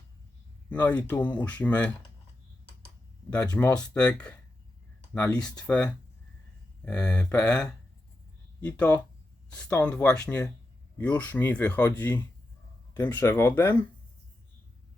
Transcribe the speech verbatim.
No i tu musimy dać mostek na listwę P E i to stąd właśnie już mi wychodzi tym przewodem.